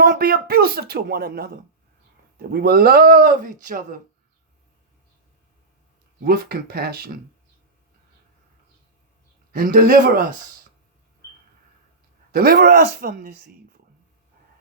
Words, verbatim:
don't be abusive to one another, that we will love each other with compassion, and deliver us. Deliver us from this evil.